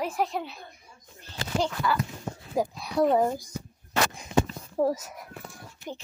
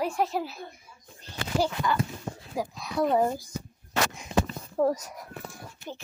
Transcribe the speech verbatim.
At least I can pick up the pillows.